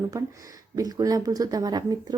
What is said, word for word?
પણ બિલકુલ ના ભૂલશો. તમારા મિત્રો